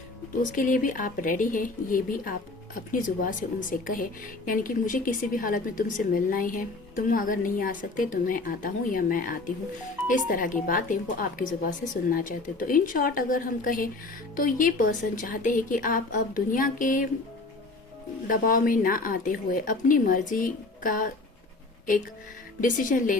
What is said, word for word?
तो उसके लिए भी आप रेडी है, ये भी आप अपनी जुबान से उनसे कहे, यानी कि मुझे किसी भी हालत में तुमसे मिलना ही है, तुम अगर नहीं आ सकते तो मैं आता हूँ या मैं आती हूँ। इस तरह की बातें वो आपकी जुबान से सुनना चाहते। तो इन शॉर्ट अगर हम कहें तो ये पर्सन चाहते हैं कि आप अब दुनिया के दबाव में ना आते हुए अपनी मर्जी का एक डिसीजन ले